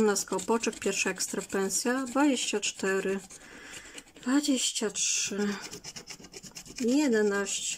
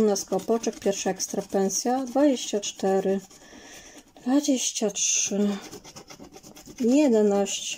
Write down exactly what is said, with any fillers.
U nas kopoczek, pierwsza ekstra pensja, dwadzieścia cztery, dwadzieścia trzy, jedenaście,